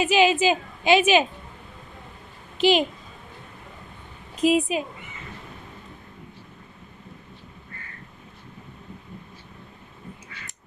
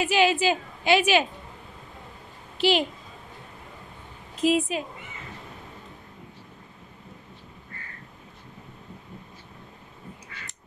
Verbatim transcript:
এই যে এই যে এই যে কি কি সে